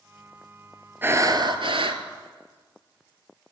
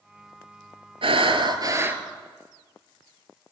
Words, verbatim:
(no speech)